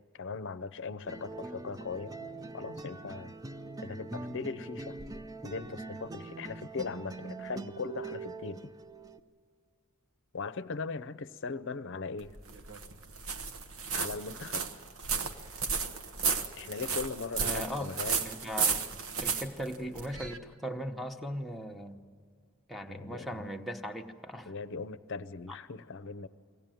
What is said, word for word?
كمان ما عندكش اي مشاركات افريقيه قويه، خلاص انت انت تبقى في ديل الفيفا، ديل تصنيفات الفيفا، احنا في الديل عامه، يعني تخيل بكل ده احنا في الديل. وعلى فكره ده بينعكس سلبا على ايه؟ على المنتخب. احنا ليه كل مره اه آه، انت الحتة ال- القماشة اللي بتختار منها أصلا آه، يعني قماشة ما متداس عليها ف- اللي هي دي ام الترز اللي اللي اتعاملنا